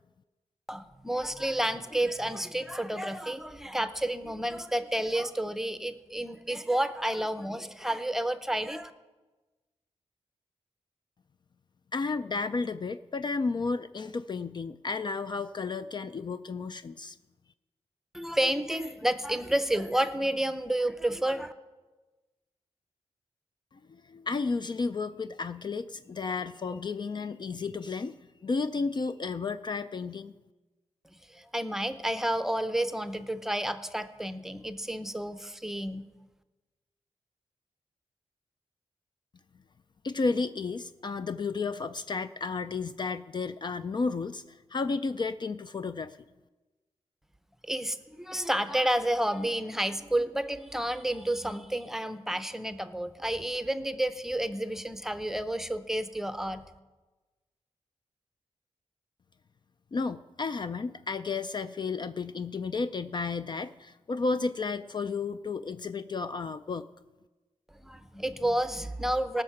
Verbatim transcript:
Mostly landscapes and street photography, capturing moments that tell a story. It in, is what I love most. Have you ever tried it? I have dabbled a bit, but I am more into painting. I love how color can evoke emotions. Painting? That's impressive. What medium do you prefer? I usually work with acrylics, they are forgiving and easy to blend. Do you think you ever try painting? I might. I have always wanted to try abstract painting. It seems so freeing. It really is. Uh, the beauty of abstract art is that there are no rules. How did you get into photography? It started as a hobby in high school, but it turned into something I am passionate about. I even did a few exhibitions. Have you ever showcased your art? No, I haven't. I guess I feel a bit intimidated by that. What was it like for you to exhibit your uh, work? It was now